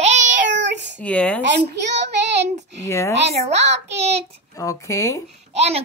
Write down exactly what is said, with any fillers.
bears. Yes. And humans. Yes. And a rocket. Okay. And a